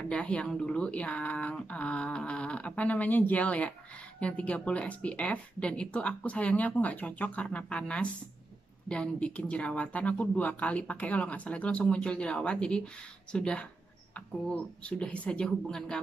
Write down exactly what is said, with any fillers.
Ada yang dulu yang uh, apa namanya gel ya, yang tiga puluh S P F, dan itu aku sayangnya aku nggak cocok karena panas dan bikin jerawatan. Aku dua kali pakai kalau nggak salah itu langsung muncul jerawat, jadi sudah aku sudahi saja hubungan kami.